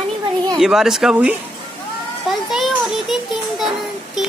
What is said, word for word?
ये बारिश कब हुई? कल से ही हो रही थी, तीन दिन